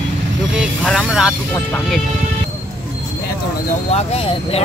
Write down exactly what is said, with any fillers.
क्योंकि घर हम रात को पहुँच पाएंगे। मैं थोड़ा जाऊँ आगे